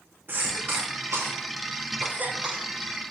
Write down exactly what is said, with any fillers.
(no speech)